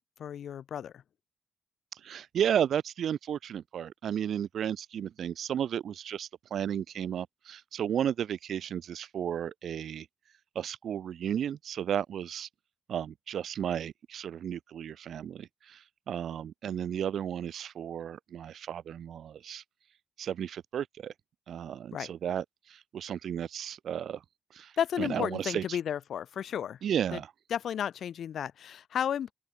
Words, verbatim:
for your brother. Yeah, that's the unfortunate part. I mean, in the grand scheme of things, some of it was just the planning came up. So one of the vacations is for a a school reunion. So that was um, just my sort of nuclear family. Um, and then the other one is for my father-in-law's seventy-fifth birthday. Uh, and Right. so that was something that's, uh, That's I an mean, I don't want important to thing say to it's, be there for, for sure. It yeah. definitely not changing that. How